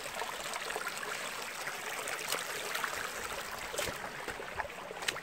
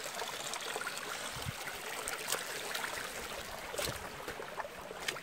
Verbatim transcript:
(no speech)